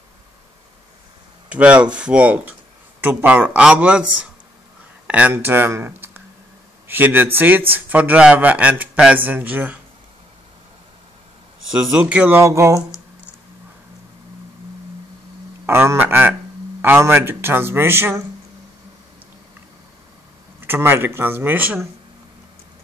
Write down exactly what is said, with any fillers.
twelve volt to power outlets and um, heated seats for driver and passenger. Suzuki logo, automatic transmission, automatic transmission.